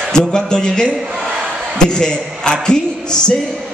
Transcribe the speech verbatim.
Yo cuando llegué dije, aquí se